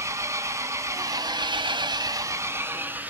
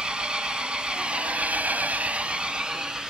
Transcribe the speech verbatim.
(no speech)